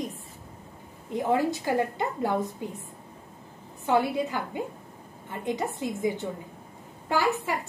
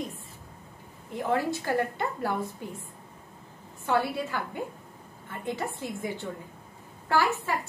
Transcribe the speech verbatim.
Piece, এই orange কালারটা blouse piece, সলিডে থাকবে, আর এটা স্লিভসের জন্য। প্রাইস থাকছে